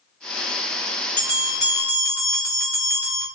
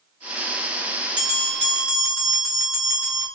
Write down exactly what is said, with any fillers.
(no speech)